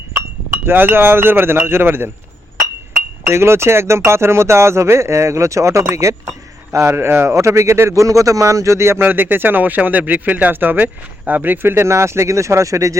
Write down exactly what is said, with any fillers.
আর জোরে বাড়ি দেন, আর জোরে বাড়ি দেন। তো এগুলো হচ্ছে একদম পাথরের মতো আওয়াজ হবে, এগুলো হচ্ছে অটো ব্রিকেট। আর অটো ব্রিকেটের গুণগত মান যদি আপনারা দেখতে চান অবশ্যই আমাদের ব্রিকফিল্ডে আসতে হবে। ব্রিকফিল্ডে না আসলে কিন্তু সরাসরি যে